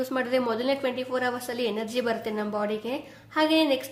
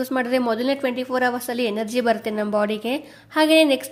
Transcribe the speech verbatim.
Use ಮಾಡಿದ್ರೆ ಮೊದಲನೇ twenty four ಅವರ್ಸಲ್ಲಿ energy ಬರುತ್ತೆ ನಮ್ಮ ಬಾಡಿಗೆ. ಹಾಗೆಯೇ ನೆಕ್ಸ್ಟ್